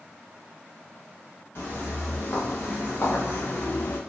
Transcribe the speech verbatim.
(no speech)